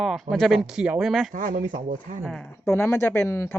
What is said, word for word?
อ๋อมันจะเป็นเขียวใช่ไหมใช่มันมีสองเวอร์ชันอ่าตัวนั้นมันจะเป็นธร